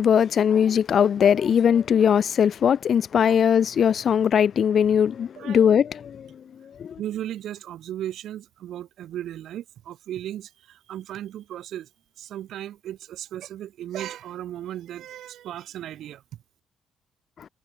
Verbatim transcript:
words and music out there, even to yourself. What inspires your songwriting when you do it? Usually just observations about everyday life or feelings I'm trying to process. Sometimes it's a specific image or a moment that sparks an idea.